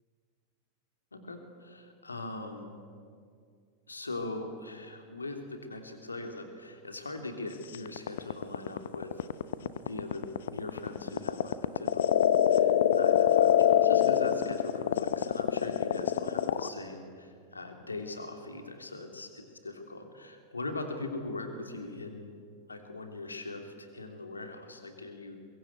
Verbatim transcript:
Okay. Um, so with the kinds of like I said, it's hard to get your schedule lined up with the other your friends who have other activities that have uh, kids, just because that schedule conflicts, and I'm sure you guys don't have the same uh, days off either, so it's it's difficult. What about the people who work with you in like on your shift in the warehouse? Like, do you